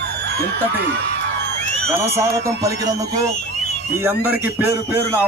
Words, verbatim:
ఇంతటి ఘన స్వాగతం పలికినందుకు మీ అందరికీ పేరు పేరున